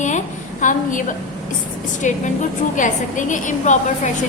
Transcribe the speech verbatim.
हम ये इस स्टेटमेंट को ट्रू कह सकते हैं कि इम्प्रॉपर फ्रैक्शन